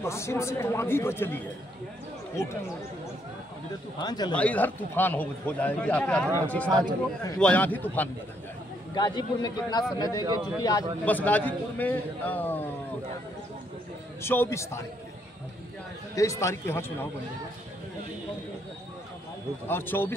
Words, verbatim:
पश्चिम से तो आंधी चली है, इधर तूफान हो हो जाएगी, आपके तो आंधी तूफान बदल जाएगी। गाजीपुर में कितना समय देंगे? चूंकि आज बस गाजीपुर में चौबीस तारीख तेईस तारीख को यहाँ चुनाव बनेगा और चौबीस